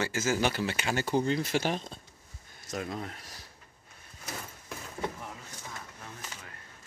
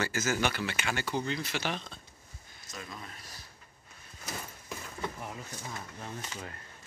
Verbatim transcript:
Isn't it like a mechanical room for that? Don't know. Oh, look at that, down this way.